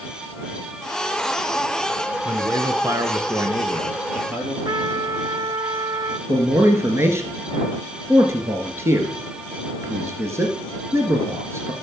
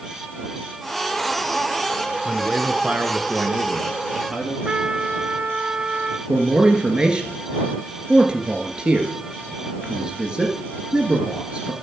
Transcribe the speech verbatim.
When the wave of fire was going over us, the title. For more information or to volunteer, please visit LibriVox.